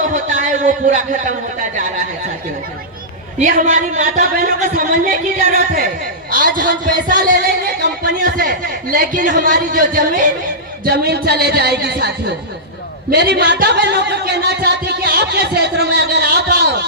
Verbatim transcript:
होता है वो पूरा खत्म होता जा रहा है साथियों। ये हमारी माता बहनों को समझने की जरूरत है। आज हम पैसा ले लेंगे कंपनियों से, लेकिन हमारी जो जमीन जमीन चले जाएगी साथियों। मेरी माता बहनों को कहना चाहती कि आपके क्षेत्र में अगर आप आओ